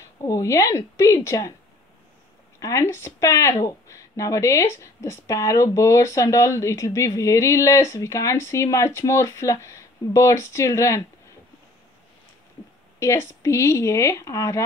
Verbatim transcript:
O N, pigeon. And sparrow. Nowadays, the sparrow birds and all, it will be very less. We can't see much more birds, children. S P A R R